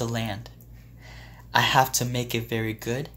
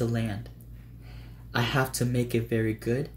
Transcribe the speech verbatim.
the land. I have to make it very good